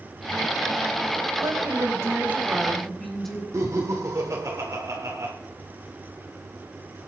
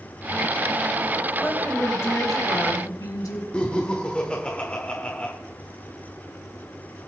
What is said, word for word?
What kind of dinosaur would you